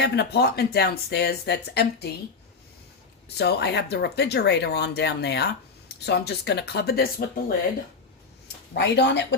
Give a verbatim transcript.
I have an apartment downstairs that's empty. So I have the refrigerator on down there. So I'm just going to cover this with the lid. Write on it with